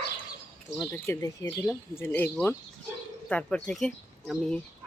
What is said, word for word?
তোমাদেরকে দেখিয়ে দিলাম যে এই বোন। তারপর থেকে আমি